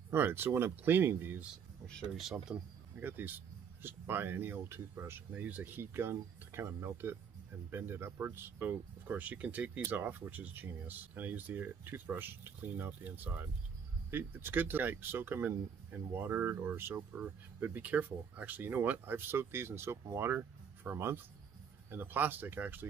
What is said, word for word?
Alright, so when I'm cleaning these, I'll show you something. I got these, just buy any old toothbrush, and I use a heat gun to kind of melt it and bend it upwards. So of course you can take these off, which is genius, and I use the toothbrush to clean out the inside. It's good to like soak them in, in water or soap, or, but be careful. Actually, you know what? I've soaked these in soap and water for a month, and the plastic actually